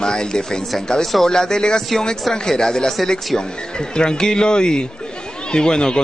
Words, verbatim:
El defensa encabezó la delegación extranjera de la selección. Tranquilo y, y bueno, con